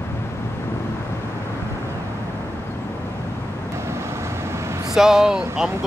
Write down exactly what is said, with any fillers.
So I'm